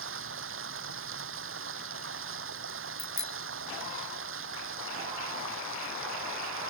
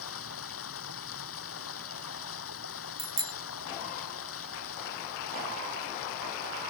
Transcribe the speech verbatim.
(no speech)